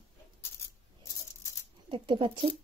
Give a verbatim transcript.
দেখতে পাচ্ছেন